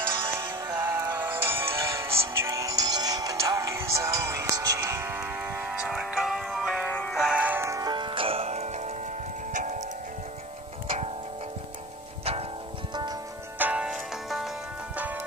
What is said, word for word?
(no speech)